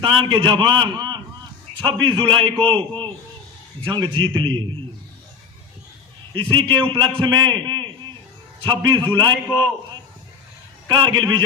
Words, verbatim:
पाकिस्तान के जवान छब्बीस जुलाई को जंग जीत लिए। इसी के उपलक्ष्य में छब्बीस जुलाई को कारगिल विजय